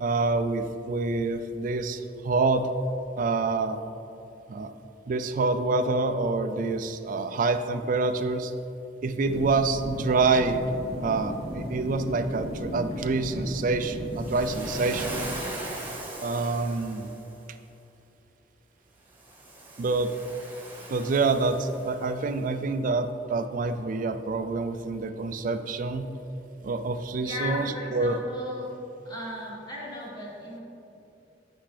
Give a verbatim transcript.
uh, with with this hot uh, uh, this hot weather or these uh, high temperatures. If it was dry, uh, it, it was like a, dr- a dry sensation, a dry sensation. Um, but but yeah, that's I, I think I think that that might be a problem within the conception of, of Yeah, seasons. for Or example, um, I don't know, but in